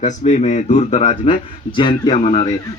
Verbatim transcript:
कस्बे में दूर दराज में जयंतियां मना रहे।